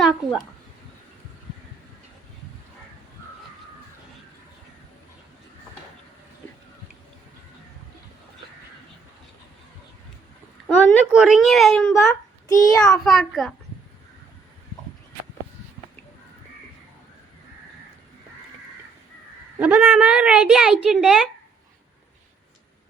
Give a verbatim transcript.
ഉണ്ടാക്കുക. ഒന്ന് കുറുങ്ങി വരുമ്പോൾ തീ ഓഫാക്കുക. അപ്പോൾ നമ്മൾ റെഡി ആയിട്ടുണ്ട്.